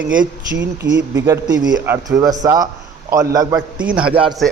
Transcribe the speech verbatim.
चीन की बिगड़ती हुई अर्थव्यवस्था और लगभग तीन हजार से